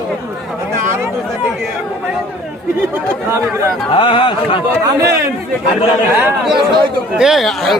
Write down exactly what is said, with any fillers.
Amen.